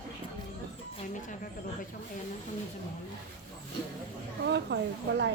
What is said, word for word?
ใครไม่ชอบก็กระโดดไปช่องแอนนะต้องมีสมองนะโอ้ยข่อยบ่ไหล